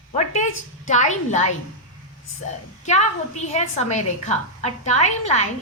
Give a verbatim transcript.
What is time line? क्या होती है समय रेखा? A time line